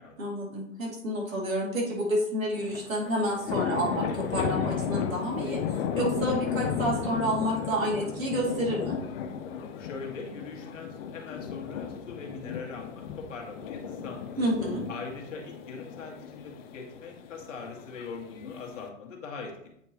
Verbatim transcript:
Anladım. Hepsini not alıyorum. Peki, bu besinleri yürüyüşten hemen sonra almak toparlanma açısından daha mı iyi yoksa birkaç saat sonra almak da aynı etkiyi gösterir mi? Şöyle, yürüyüşten s hemen sonra su ve mineral almak toparlamayı Hı hızlandırır. hı. Ayrıca ilk yarım saat içinde tüketmek kas ağrısı ve yorgunluğu azaltmada daha etkili.